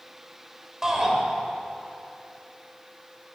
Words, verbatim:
(no speech)